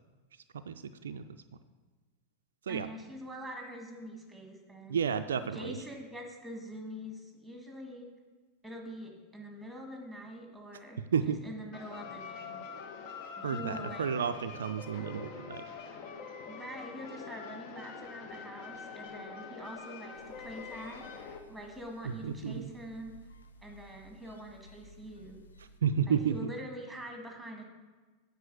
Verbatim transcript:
she's probably sixteen at this point. So yeah. And she's well out of her zoomies phase then. Yeah, definitely. Jason gets the zoomies. Usually it'll be in the middle of the night or just in the middle of the day. Heard that. I've like, heard it often comes in the middle of the night. Right, he'll just start running laps around the house, and then he also likes to play tag. Like, he'll want you to chase him, and then he'll want to chase you. Like, he will literally hide behind a